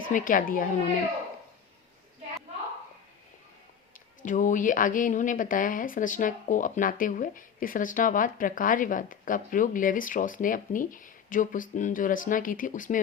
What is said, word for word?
इसमें क्या दिया है उन्होंने, जो ये आगे इन्होंने बताया है संरचना को अपनाते हुए कि संरचनावाद प्रकार्यवाद का प्रयोग लेवी स्ट्रॉस ने अपनी जो जो रचना की थी उसमें